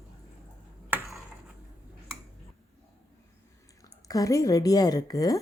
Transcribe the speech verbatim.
கறி ரெடியாக இருக்குது.